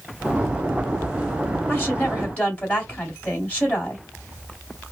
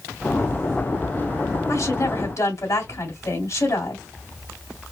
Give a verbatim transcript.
I should never have done for that kind of thing, should I?